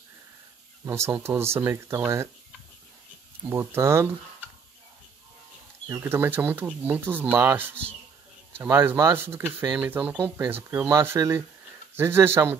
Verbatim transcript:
Não são todos também que estão é, botando. E aqui também tinha muito, muitos machos. Tinha mais machos do que fêmea, então não compensa. Porque o macho, ele... Se a gente deixar muito